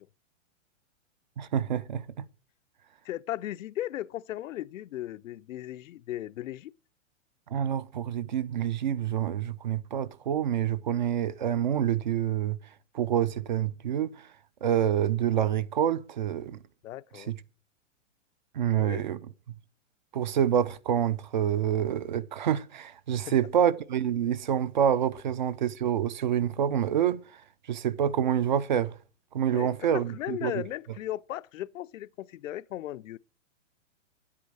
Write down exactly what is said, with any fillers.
Tu as des idées de- concernant les dieux de, de, des Égy- de, de l'Égypte? Alors, pour les dieux de l'Égypte, je ne connais pas trop, mais je connais Amon, le dieu, pour eux, c'est un dieu euh, de la récolte. euh, D'accord. C'est, Oui. euh, pour se battre contre, euh, je sais pas, car ils ne sont pas représentés sur, sur une forme, eux, je sais pas comment ils vont faire. Comment ils Oui, vont faire. peut-être même, euh, même Cléopâtre, je pense qu'il est considéré comme un dieu.